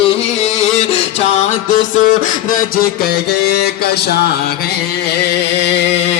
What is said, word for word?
चाँद सूरज कहे कशा है।